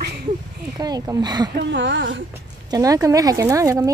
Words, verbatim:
Có này con mò. Con mò. Cho nó có mấy hai cho nó rồi con mấy